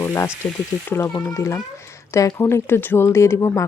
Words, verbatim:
লাস্টের দিকে একটু লবণও দিলাম। তো এখন একটু ঝোল দিয়ে দিব